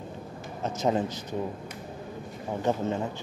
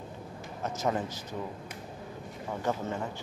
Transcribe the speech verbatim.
a challenge to our government actually.